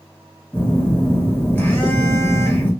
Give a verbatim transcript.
(no speech)